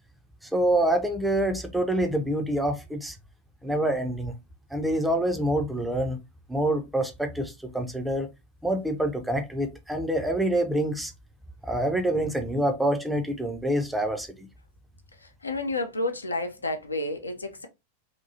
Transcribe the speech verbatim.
So I think uh, it's totally the beauty of it's never ending, and there is always more to learn, more perspectives to consider, more people to connect with, and uh, every day brings uh, every day brings a new opportunity to embrace diversity. And when you approach life that way, it's ex-